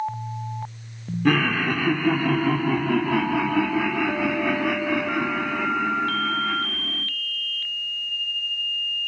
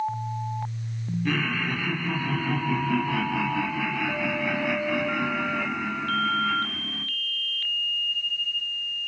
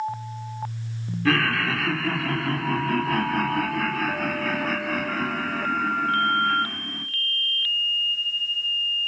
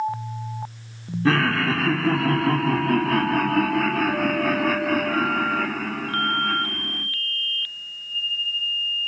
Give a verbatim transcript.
(no speech)